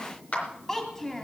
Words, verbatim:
Egg turn.